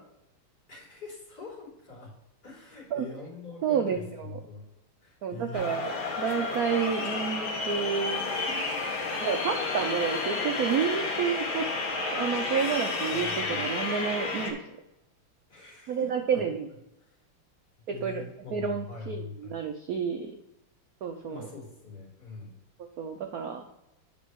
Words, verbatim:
そうか。えー、あんまわかそうんないですね、僕ですよ。は。そう、だから、だいたいニンニク、だからパスタも結局ニンニクとあの唐辛子入れとけば何でもいいんですよ。それだけはい。でペペロ、えー、まあペロンまあ、はいはいチーノにはい。なるし、そうまあ、そうっそすね。うん。う、そうそう、だから、